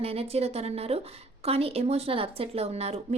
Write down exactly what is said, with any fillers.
ఎనర్జీలో తనున్నారు, కానీ ఎమోషనల్ అప్సెట్లో ఉన్నారు. మీ